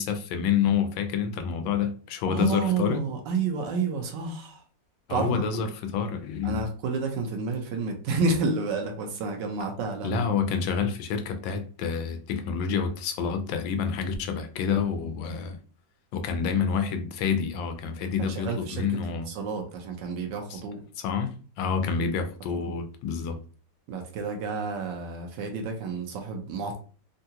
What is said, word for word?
سَف منّه، فاكر أنت الموضوع ده؟ مش هو ده ظرف طارق؟ اه ايوه ايوه صح. هو ده تعرف ظرف طارق. انا كل ده كان في دماغي الفيلم التاني خلي بالك، بس انا جمعتها لا، لما. هو كان شغال في شركة بتاعت آه، تكنولوجيا واتصالات تقريبا، حاجة شبه كده و... وكان دايما واحد فادي، اه كان فادي كان ده شغال في بيطلب شركة منه. اتصالات عشان كان بيبيع خطوط. صح؟ اه كان بيبيع خطوط بالظبط. بعد كده جه فادي ده كان صاحب معطل.